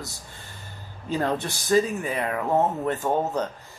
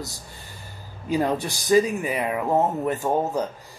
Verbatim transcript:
was, you know, just sitting there along with all the